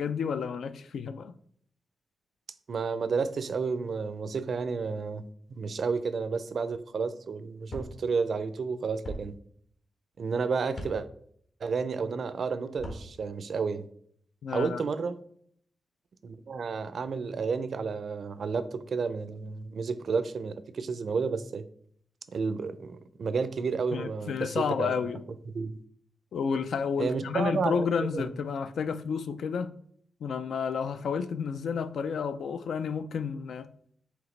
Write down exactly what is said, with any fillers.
الحاجات دي ولا مالكش فيها بقى؟ ما ما درستش قوي م- موسيقى يعني ما- مش قوي كده، انا بس بعزف خلاص وبشوف توتوريالز على اليوتيوب وخلاص، لكن ان انا بقى اكتب اغاني او ان انا اقرا نوتة مش مش قوي يعني. لا حاولت لا. مره إن أنا اعمل اغاني على على اللابتوب كده من الميوزك برودكشن من الابلكيشنز الموجوده، بس المجال كبير قوي كانت وكثيف صعبة تكلفة. قوي. والح... هي مش وكمان صعبة على قد البروجرامز ما- بتبقى محتاجة فلوس وكده. ولما لو حاولت تنزلها بطريقة أو بأخرى يعني ممكن